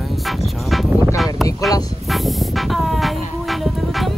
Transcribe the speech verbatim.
Por cavernícolas. Ay, Willow, ¿te gusta